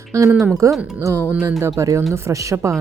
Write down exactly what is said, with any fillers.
അങ്ങനെ നമുക്ക് ഒന്ന് എന്താ പറയുക ഒന്ന് ഫ്രഷപ്പ്